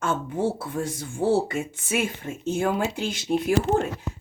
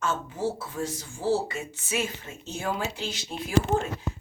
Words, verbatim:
А букви, звуки, цифри і геометричні фігури